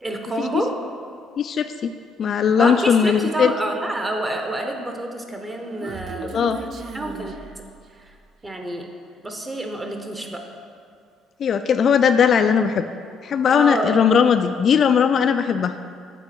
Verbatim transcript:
وفي كيس الكومبو؟ كيس شيبسي مع آه كيس اللانشون شيبسي طبعًا آه، البيتزا. لأ و وقليت بطاطس كمان ما الله! كانتش حاجة وكانت يعني بُصّي ما أقولكيش بقى. أيوه كده، هو ده الدلع اللي أنا باحبه، باحب أوي أنا آه. الرمرامة دي، دي رمرامة أنا باحبها.